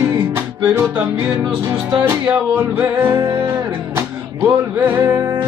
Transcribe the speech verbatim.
pero también nos gustaría volver, volver.